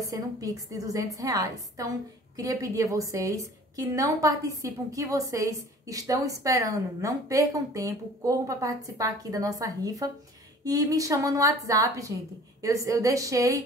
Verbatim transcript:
sendo um Pix de duzentos reais. Então, queria pedir a vocês que não participem, que vocês estão esperando. Não percam tempo, corram para participar aqui da nossa rifa. E me chamam no WhatsApp, gente. Eu, eu deixei